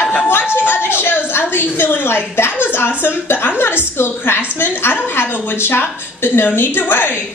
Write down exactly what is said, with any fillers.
Watching other shows, I'll leave feeling like, that was awesome, but I'm not a skilled craftsman. I don't have a wood shop, but no need to worry.